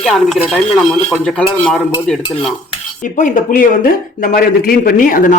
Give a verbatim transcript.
ஆரம்பிக்கிற டைமில் நம்ம வந்து கொஞ்சம் கலர் மாறும்போது எடுத்துடலாம். இப்போ இந்த புளியை வந்து இந்த மாதிரி வந்து க்ளீன் பண்ணி அந்த